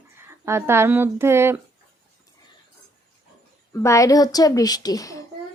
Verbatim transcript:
আর তার মধ্যে বাইরে হচ্ছে বৃষ্টি।